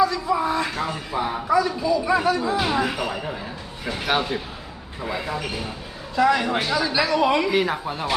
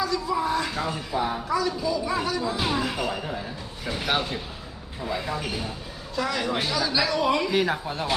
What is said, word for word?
าสิบบาทเก้าสิบบาทเก้าสิบหกนะเก้าสิบห้าถวายเท่าไหร่นะเกือบเก้าสิบถวายเก้าสิบเองใช่ถวายเก้าสิบเล็กกว่าผมนี่หนักกว่าถวาย